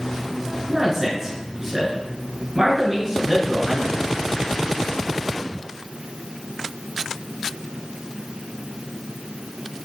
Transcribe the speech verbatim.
Nonsense, he said. Martha meets literal animals.